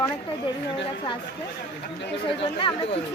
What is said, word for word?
অনেকটাই দেরি হয়ে গেছে আসতে, তো সেই জন্য আমরা